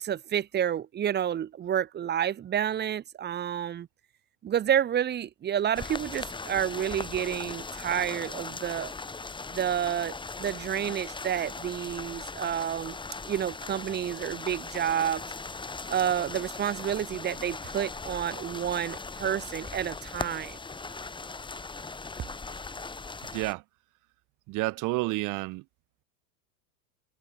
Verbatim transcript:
to fit their, you know, work life balance. Um because they're really, yeah, a lot of people just are really getting tired of the the the drainage that these um you know, companies or big jobs, uh the responsibility that they put on one person at a time. Yeah, yeah, totally. And